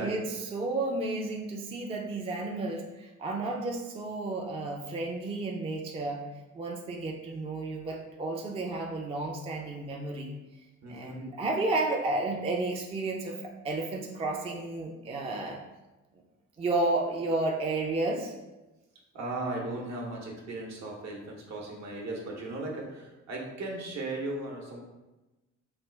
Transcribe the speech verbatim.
It's so amazing to see that these animals are not just so uh, friendly in nature once they get to know you, but also they have a long-standing memory. And have you had uh, any experience of elephants crossing uh, your your areas?